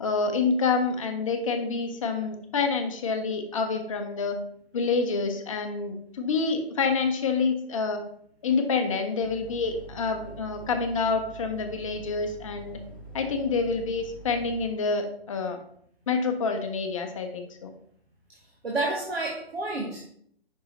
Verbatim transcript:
uh, income, and they can be some financially away from the villagers, and to be financially uh, independent they will be um, uh, coming out from the villagers, and I think they will be spending in the uh, metropolitan areas, I think so. But that is my point.